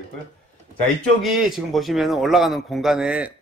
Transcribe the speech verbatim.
있고요. 자, 이쪽이 지금 보시면 올라가는 공간에